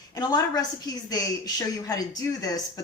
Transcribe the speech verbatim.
In a lot of recipes, they show you how to do this, but